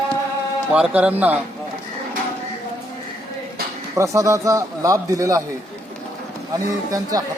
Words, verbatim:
वारकऱ्यांना प्रसादाचा लाभ दिलेला आहे आणि त्यांच्या